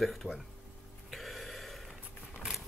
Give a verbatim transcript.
Sixth one.